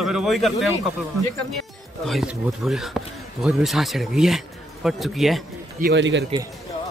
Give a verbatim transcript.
फिर वही करते हैं कपल भाई। बहुत बुरी बहुत बुरी सांस चढ़ गई है, फट चुकी है ये वाली करके।